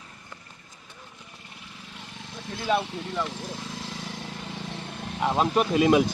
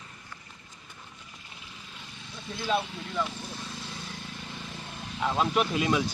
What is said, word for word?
થેલી લાવ થેલી લાવ આમ તો થેલી મળશે